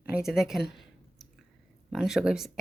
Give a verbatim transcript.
এই যে দেখেন মাংস